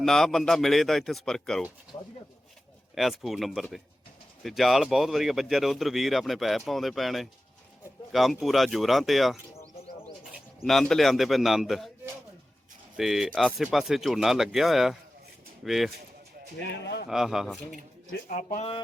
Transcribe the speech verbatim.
ਨਾ ਬੰਦਾ ਮਿਲੇ ਤਾਂ ਇੱਥੇ ਸੰਪਰਕ ਕਰੋ ਇਸ ਫੋਨ ਨੰਬਰ ਤੇ ਤੇ ਜਾਲ ਬਹੁਤ ਵਧੀਆ ਵੱਜਿਆ ਤੇ ਉਧਰ ਵੀਰ ਆਪਣੇ ਪੈਪ ਪਾਉਂਦੇ ਪਏ ਨੇ ਕੰਮ ਪੂਰਾ ਜ਼ੋਰਾਂ ਤੇ ਆ ਆਨੰਦ ਲਿਆਂਦੇ ਪਏ ਆਨੰਦ ਤੇ ਆਸੇ ਪਾਸੇ ਝੋਨਾ ਲੱਗਿਆ ਹੋਇਆ ਵੇਖ ਆਹ ਹਾ ਹਾ ਆਪਾਂ